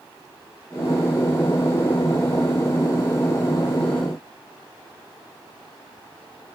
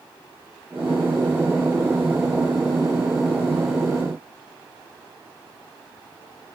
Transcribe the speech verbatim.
(no speech)